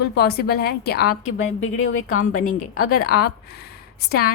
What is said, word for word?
possible है कि आपके बिगड़े हुए काम बनेंगे अगर आप स्टैंड